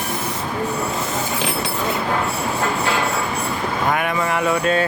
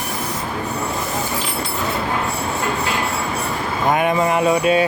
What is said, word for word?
Ano mga lode,